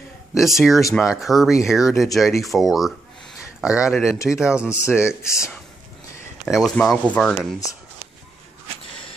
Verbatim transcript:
This here is my Kirby Heritage eighty-four. I got it in two thousand six, and it was my Uncle Vernon's.